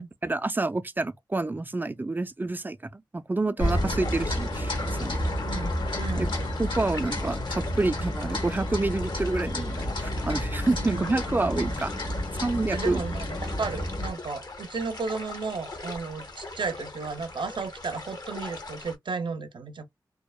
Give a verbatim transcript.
だから朝起きたらココア飲まさないとうるうるさいから。まあ子供ってお腹空いてるし。でココアをなんかたっぷりごひゃくミリリットルぐらい飲んだ。あのごひゃくは多いか。さんびゃく。でもね、わかる。なんか、うちの子供も、あの、ちっちゃい時は、なんか朝起きたらホットミルクを絶対飲んでた。めちゃ